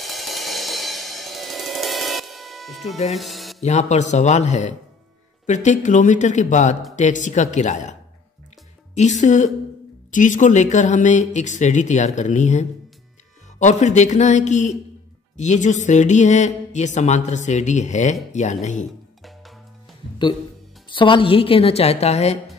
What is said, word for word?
Students, यहाँ पर सवाल है, प्रत्येक किलोमीटर के बाद टैक्सी का किराया। इस चीज को लेकर हमें एक श्रेणी तैयार करनी है और फिर देखना है कि ये जो श्रेणी है ये समांतर श्रेणी है या नहीं। तो सवाल यही कहना चाहता है